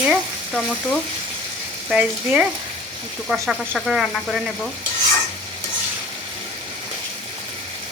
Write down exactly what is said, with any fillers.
দিয়ে টমেটো পেঁয়াজ দিয়ে একটু কষা কষা করে রান্না করে নেব।